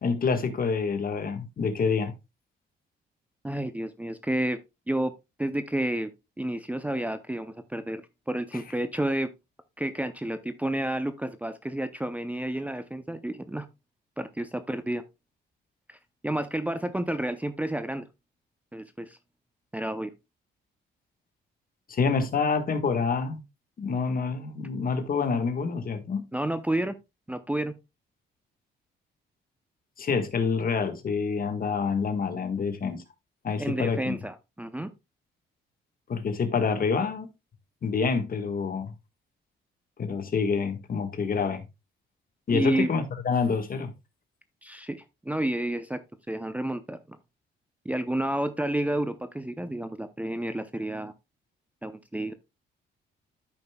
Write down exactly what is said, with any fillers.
El clásico de la de qué día. Ay, Dios mío, es que yo desde que inició sabía que íbamos a perder por el simple hecho de que, que Ancelotti pone a Lucas Vázquez y a Tchouaméni ahí en la defensa. Yo dije, no, el partido está perdido. Y además que el Barça contra el Real siempre se agranda. Entonces, pues, era obvio. Sí, en esta temporada no, no, no le puedo ganar ninguno, ¿cierto? No, no pudieron, no pudieron. Sí, es que el Real sí andaba en la mala en defensa. Ahí sí En para que, defensa. Ujú. porque sí para arriba, bien, pero, pero sigue como que grave. Y eso que Y comenzó ganando dos cero. sí, no, y, y exacto, se dejan remontar, ¿no? ¿Y alguna otra liga de Europa que sigas? Digamos, la Premier, la Serie A, la Bundesliga.